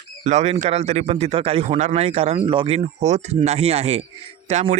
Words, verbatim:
Log in कराल तरी पण तिथं काही होणार नाही, कारण लॉग इन होत नाही आहे. त्यामुळे